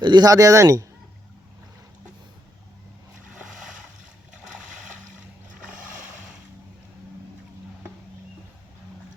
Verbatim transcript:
এদিকে ছা দেওয়া যায়নি।